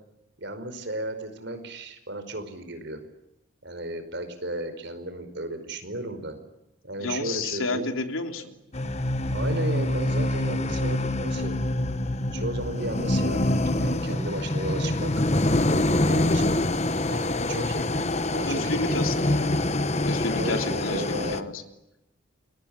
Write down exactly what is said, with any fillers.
Yalnız seyahat etmek bana çok iyi geliyor. Yani belki de kendim öyle düşünüyorum da. Yani şöyle Yalnız seyahat söyleyeyim. edebiliyor musun? Aynen yani ben zaten yalnız seyahat etmeyi seviyorum. Çoğu zaman da yalnız seyahat ettim. Yani kendi başına yola çıkmak özellikle çok iyi. Özgürlük aslında. Özgürlük gerçekten özgürlük yalnız.